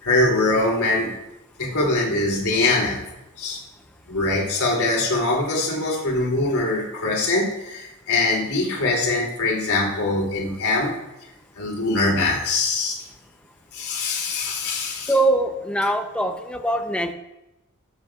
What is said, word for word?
Her Roman equivalent is Diana, right? So the astronomical symbols for the moon are the crescent, and the crescent, for example, in M, a lunar mass. So now talking about net.